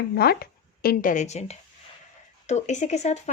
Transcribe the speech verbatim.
Not intelligent. तो इसी के साथ